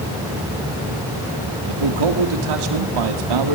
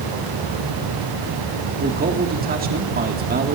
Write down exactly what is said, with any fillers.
Will Coldwater Attachment by its boundary